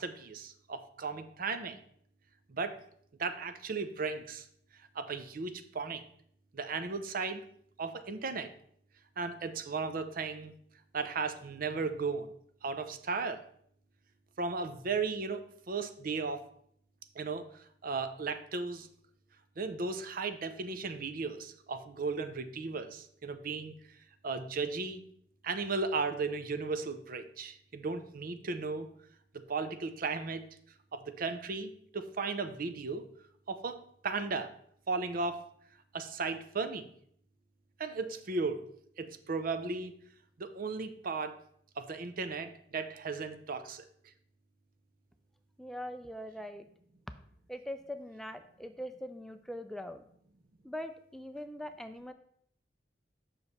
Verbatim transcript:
masterpiece of comic timing, but that actually brings up a huge point, the animal side of the internet. And it's one of the things that has never gone out of style from a very you know first day of you know uh, lactose, then those high definition videos of golden retrievers you know being uh, judgy. Animal are the you know, universal bridge. You don't need to know the political climate of the country to find a video of a panda falling off a site funny. And it's pure. It's probably the only part of the internet that hasn't toxic. Yeah, you're right. It is the nat- it is the neutral ground. But even the animal